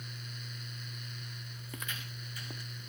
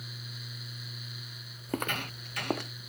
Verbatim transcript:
(no speech)